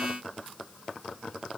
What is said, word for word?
(no speech)